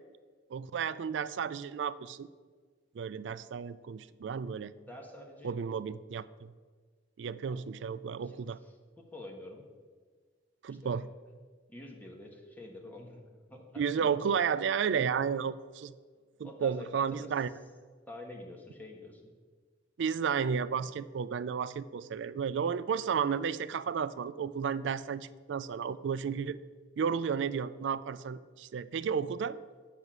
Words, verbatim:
okul hayatının ders harici ne yapıyorsun? Böyle derslerle konuştuk. Var mı böyle Ders harici hobin mobin yaptın? Yapıyor musun bir şey okula- okulda? futbol oynuyorum. Futbol. İşte yüz birdir, şeydir onlar, onlar Yüzme okul hayatı ya öyle ya. Yani o fut- o tarz futboldur falan biz de aktiviteler. aynı. Sahile gidiyorsun, şeye gidiyorsun. Biz de aynı ya basketbol. Ben de basketbol severim. Böyle oyun boş zamanlarda işte kafa dağıtmalık. Okuldan dersten çıktıktan sonra okula çünkü yoruluyor ne diyorsun? Ne yaparsan işte. Peki okulda